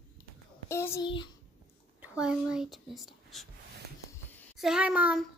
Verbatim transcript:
Izzy Twilight Mustache. Say hi, Mom.